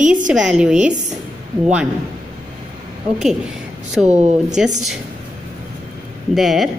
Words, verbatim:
least value is one. Okay, so just there